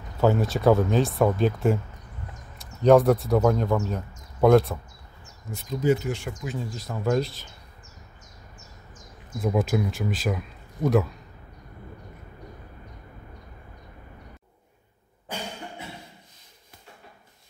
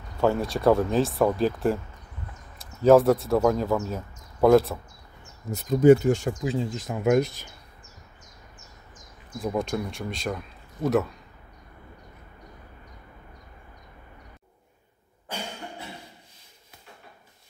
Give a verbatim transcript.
fajne, ciekawe miejsca, obiekty. Ja zdecydowanie Wam je polecam. Więc spróbuję tu jeszcze później gdzieś tam wejść. Zobaczymy, czy mi się uda.